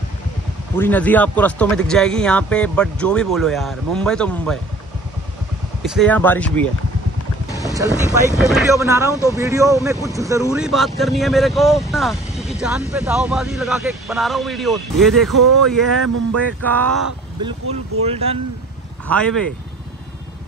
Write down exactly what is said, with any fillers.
पूरी नदी आपको रास्तों में दिख जाएगी यहाँ पे। बट जो भी बोलो यार, मुंबई तो मुंबई, इसलिए यहाँ बारिश भी है। चलती बाइक पे वीडियो बना रहा हूँ तो वीडियो में कुछ ज़रूरी बात करनी है मेरे को ना, क्योंकि जान पे दावबाजी लगा के बना रहा हूँ वीडियो। ये देखो, ये है मुंबई का बिल्कुल गोल्डन हाईवे।